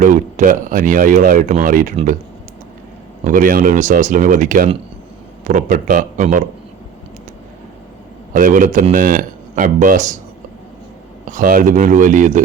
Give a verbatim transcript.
ഉറ്റ അനുയായികളായിട്ട് മാറിയിട്ടുണ്ട്. നമുക്കറിയാമല്ലോ നബി സല്ലല്ലാഹു അലൈഹി വസല്ലമയെ വധിക്കാൻ പുറപ്പെട്ട ഉമർ, അതേപോലെ തന്നെ അബ്ബാസ്, ഖാലിദ് ബിൻ വലീദ്,